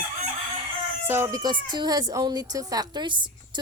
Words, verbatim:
So because two has only two factors,